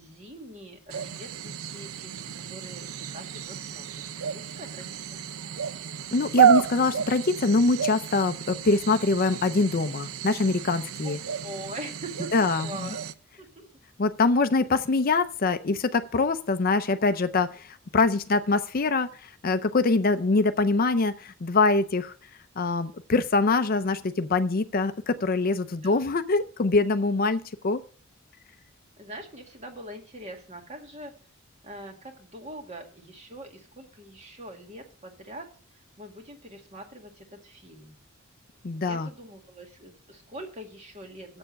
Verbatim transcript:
Зимние рождественские птички, которые каждый год празднуют. Это такая традиция. Ну, я бы не сказала, что традиция, но мы часто э, пересматриваем «Один дома», наши американские. Ой, Да. класс. Вот там можно и посмеяться, и все так просто, знаешь, и опять же, это праздничная атмосфера, э, какое-то недо- недопонимание, два этих а, персонажа, знаешь, вот эти бандита, которые лезут в дом к бедному мальчику. Знаешь, мне всегда было интересно, а как же, э, как долго еще и сколько еще лет подряд мы будем пересматривать этот фильм? Я Да. задумывалась, э, сколько еще лет